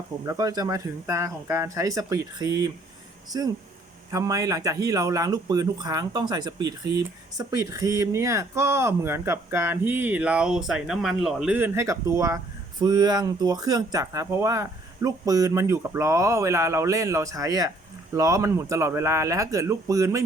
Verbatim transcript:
ผมแล้วก็จะมาถึงตาของการใช้สปีดครีมซึ่งทำไมหลังจากที่เราล้างลูกปืนทุกครั้งต้องใส่สปีดครีมสปีดครีมเนี่ยก็เหมือนกับการที่เราใส่น้ำมันหล่อลื่นให้กับตัวเฟืองตัวเครื่องจักรนะเพราะว่าลูกปืนมันอยู่กับล้อเวลาเราเล่นเราใช้อ่ะล้อมันหมุนตลอดเวลาแล้วถ้าเกิดลูกปืนไม่